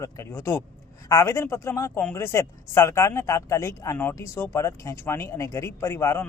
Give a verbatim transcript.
કર્યું હતું। આવેદનપત્રમાં કોંગ્રેસે સરકારને તાત્કાલિક આ નોટિસો પરત ખેંચવાની અને ગરીબ પરિવારોના